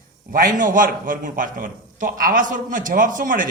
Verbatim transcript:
વાયનો વર્ગ વર્ગમૂળ પાંચનો વર્ગ. તો આવા સ્વરૂપનો જવાબ શું મળે છે?